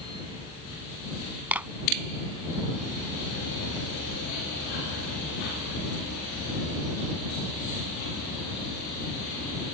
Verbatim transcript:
(no speech)